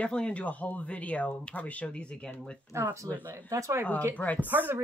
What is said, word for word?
Definitely gonna do a whole video and probably show these again with, with oh absolutely with, that's why we uh, get Brett's part of the